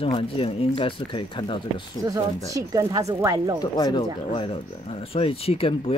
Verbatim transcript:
生环境应该是可以看到这个树根的。这时候气根它是外露的，外露的，外露的。嗯，所以气根不要。